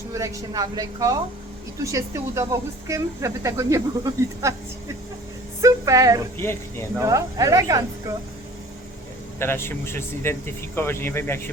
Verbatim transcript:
Sznurek się nawlekł i tu się z tyłu dowózkiem, żeby tego nie było widać. Super! No pięknie, no. no elegancko. Teraz się muszę zidentyfikować, nie wiem jak się